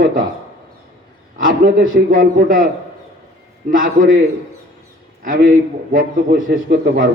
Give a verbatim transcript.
কথা আপনাদের সেই গল্পটা না করে আমি এই বক্তব্য শেষ করতে পারব।